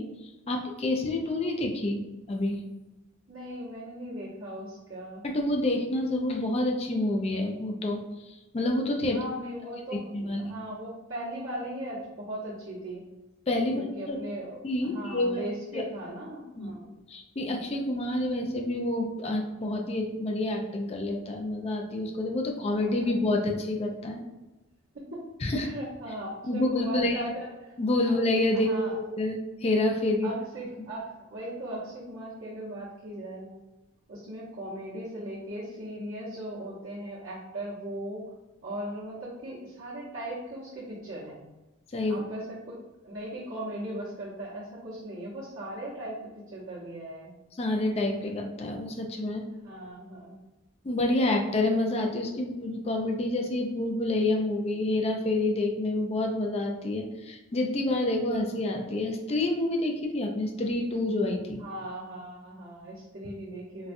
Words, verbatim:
आपने केसरी टू नहीं देखी अभी? नहीं, मैंने नहीं देखा उसका। बट वो देखना जरूर, बहुत अच्छी मूवी है वो तो। मतलब वो तो थिएटर हाँ नहीं, वो में तो, देखने वाली। हाँ वो पहली वाली ही अच्छ- बहुत अच्छी थी। पहली बार क्योंकि तो अपने, थी ये हाँ देश पे वाली। था ना। हाँ, हाँ। भी अक्षय कुमार वैसे भी वो आज बहुत ही बढ़िया एक्टिंग कर लेता है, मजा आती है उसको, तो वो तो कॉमेडी भी बहुत अच्छी करता है। हाँ अक्षय भूल कुमार का भुलैया, अगर, भूल भुलैया हाँ देखो, हेरा फेरी अक्षय देखो। अक, वही तो, अक्षय कुमार की अगर बात की जाए, उसमें कॉमेडी से लेके सीरियस जो होते हैं एक्टर वो, और मतलब कि सारे टाइप के उसके पिक्चर हैं। सही बात। आप ऐसा कुछ नहीं कि कॉमेडी बस करता है, ऐसा कुछ नहीं है, वो सारे टाइप के पिक्चर कर लिया है। सारे टाइप के करता है वो सच में। हाँ हाँ। बढ़िया एक्टर है, मजा आती है उसकी कॉमेडी, जैसे ये भूल भुलैया मूवी, हेरा फेरी देखने में बहुत मजा आती है। जितनी बार देखो हंसी आती है। स्त्री मूवी देखी थी आपने? स्त्री टू जो आई थी। हाँ हाँ हाँ, स्त्री भी देखी